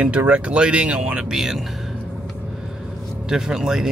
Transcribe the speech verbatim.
In direct lighting, I want to be in different lighting.